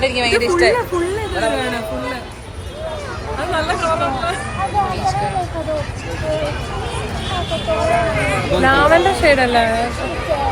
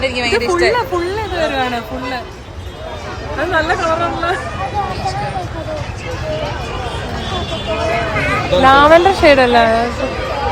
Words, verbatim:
എനിക്ക് ഭയങ്കര ഇഷ്ടമായി. ലാവൻഡർ ഷെയ്ഡ് അല്ല.